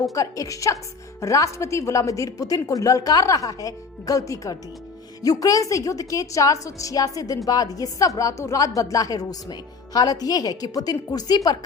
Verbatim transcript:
होकर एक शख्स राष्ट्रपति व्लादिमीर पुतिन को ललकार रहा है, गलती कर दी। यूक्रेन से युद्ध के चार सौ छियासी दिन बाद ये सब रातों रात बदला है रूस में। हालत ये है कि पुतिन कुर्सी पर